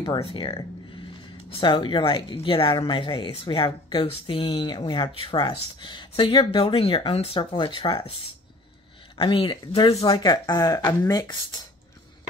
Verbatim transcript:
birth here. So you're like, get out of my face. We have ghosting and we have trust. So you're building your own circle of trust. I mean, there's like a, a, a mixed